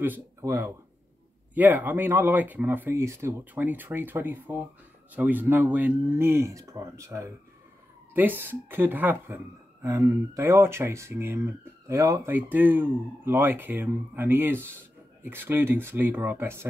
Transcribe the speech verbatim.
was, well, yeah, I mean, I like him, and I think he's still, what, twenty-three, twenty-four? So he's nowhere near his prime. So this could happen. And they are chasing him. They are, they do like him, and he is, excluding Saliba, our best